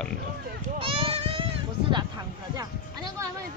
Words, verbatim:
我是的，躺着这样。